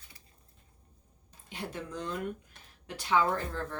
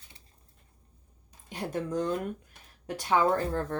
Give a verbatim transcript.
the moon, the tower in reverse.